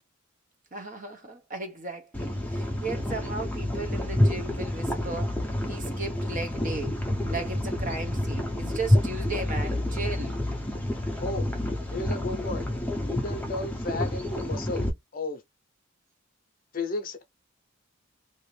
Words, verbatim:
Exactly. Yet somehow people in the gym will whisper, he skipped leg day, like it's a crime scene. It's just Tuesday, man. Chill. Oh, here's a good one. People turn fat into muscle. Oh, physics